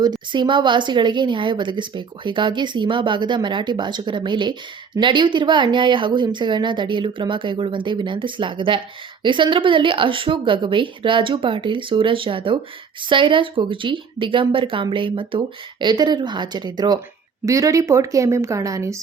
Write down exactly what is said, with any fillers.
ಸೀಮಾವಾಸಿಗಳಿಗೆ ನ್ಯಾಯ ಒದಗಿಸಬೇಕು. ಹೀಗಾಗಿ ಸೀಮಾ ಭಾಗದ ಮರಾಠಿ ಭಾಷಿಕರ ಮೇಲೆ ನಡೆಯುತ್ತಿರುವ ಅನ್ಯಾಯ ಹಾಗೂ ಹಿಂಸೆಗಳನ್ನು ತಡೆಯಲು ಕ್ರಮ ಕೈಗೊಳ್ಳುವಂತೆ ವಿನಂತಿಸಲಾಗಿದೆ. ಈ ಸಂದರ್ಭದಲ್ಲಿ ಅಶೋಕ್ ಗಗವೆ, ರಾಜು ಪಾಟೀಲ್, ಸೂರಜ್ ಜಾಧವ್, ಸೈರಾಜ್ ಕೊಗಜಿ, ದಿಗಂಬರ್ ಕಾಂಬ್ಳೆ ಮತ್ತು ಇತರರು ಹಾಜರಿದ್ದರು. Bureau report KMM Kannada news.